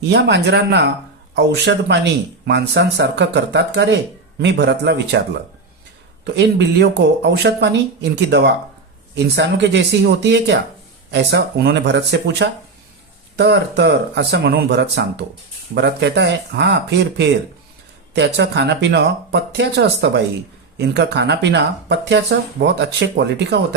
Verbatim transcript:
या मांजरांना औषध पाणी माणसांसारखं करतात का रे? मी भरतला विचारलं. तो इन बिल्लियों को औषध पानी, इनकी दवा इंसानों के जैसी ही होती है क्या, ऐसा उन्होंने भरत से पूछा. तर तर असं म्हणून भरत सांगतो. भरत कहता है हाँ फिर फिर त्याचं खाना पिणं पथ्याचं असतं बाई. इनका खाना पीना पथ्याचं बहुत अच्छे क्वालिटी का होता है.